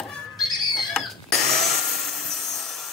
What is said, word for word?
(no speech)